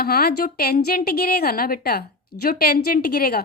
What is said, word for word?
यहाँ जो टेंजेंट गिरेगा ना बेटा, जो टेंजेंट गिरेगा